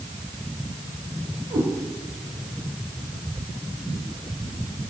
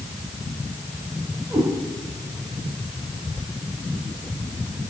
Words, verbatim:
(no speech)